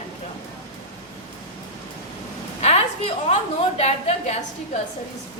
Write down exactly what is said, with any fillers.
As we all know that the gastric ulcer is